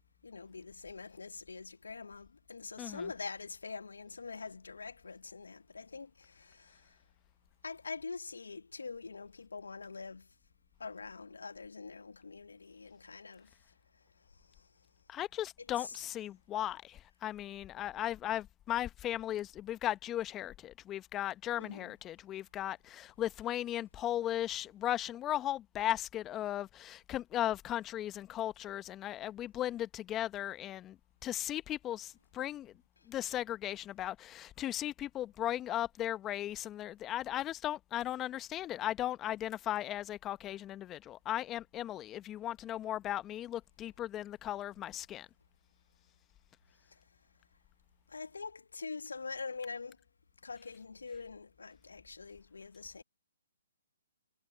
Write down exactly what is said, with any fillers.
you know, be the same ethnicity as your grandma. And so mm-hmm. some of that is family and some of it has direct roots in that. But I think I, I do see, too, you know, people want to live around others in their own community and kind of... I just it's... don't see why. I mean, I, I've, I've, my family is, we've got Jewish heritage, we've got German heritage, we've got Lithuanian, Polish, Russian. We're a whole basket of of countries and cultures, and I, we blended together. And to see people bring the segregation about, to see people bring up their race and their, I, I just don't, I don't understand it. I don't identify as a Caucasian individual. I am Emily. If you want to know more about me, look deeper than the color of my skin. I think too, some, I mean, I'm Caucasian too, and actually we have the same